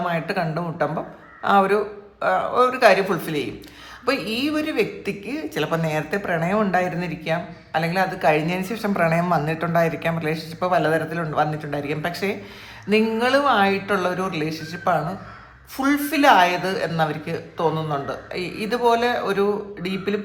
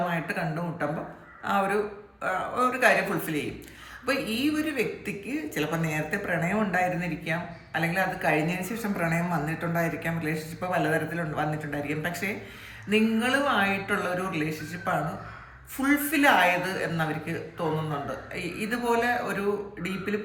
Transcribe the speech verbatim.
ആയിട്ട് കണ്ടുമുട്ടുമ്പോൾ ആ ഒരു ഒരു കാര്യം ഫുൾഫിൽ ചെയ്യും. അപ്പോൾ ഈ ഒരു വ്യക്തിക്ക് ചിലപ്പോൾ നേരത്തെ പ്രണയം ഉണ്ടായിരുന്നിരിക്കാം, അല്ലെങ്കിൽ അത് കഴിഞ്ഞതിന് ശേഷം പ്രണയം വന്നിട്ടുണ്ടായിരിക്കാം, റിലേഷൻഷിപ്പ് പലതരത്തിലുണ്ട് വന്നിട്ടുണ്ടായിരിക്കാം. പക്ഷേ നിങ്ങളുമായിട്ടുള്ള ഒരു റിലേഷൻഷിപ്പാണ് ഫുൾഫിൽ ആയത് എന്നവർക്ക് തോന്നുന്നുണ്ട്. ഇതുപോലെ ഒരു ഡീപ്പിൽ